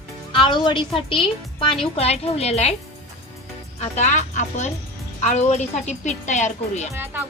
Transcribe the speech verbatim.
आळूवडीसाठी पाणी उकळायला ठेवलेलं आहे. आता आपण आळूवडीसाठी पीठ तयार करूया. आता